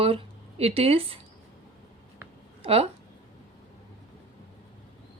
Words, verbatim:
It is a